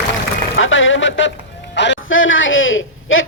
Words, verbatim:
आता हे म्हणतात असं नाही, एक